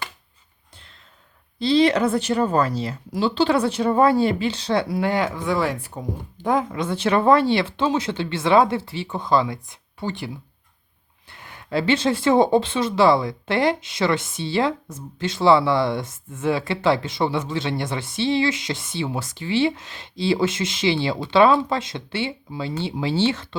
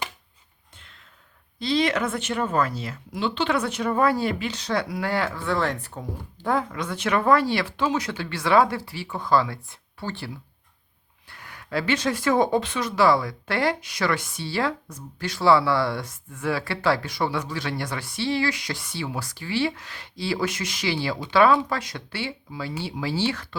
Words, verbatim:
І розочарування. Ну тут розочарування більше не в Зеленському. Да? Розочарування в тому, що тобі зрадив твій коханець Путін. Більше всього обсуждали те, що Росія пішла на, Китай пішов на зближення з Росією, що сів в Москві, і ощущення у Трампа, що ти мені, мені хто